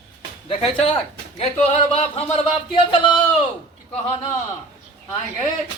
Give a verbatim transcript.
देखे छक गे तोहर बाप हमर बाप के भेलो कि कह ना आइ गे